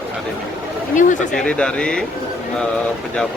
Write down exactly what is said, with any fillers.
Hari ini. Ini khusus terdiri ya? dari uh, pejabat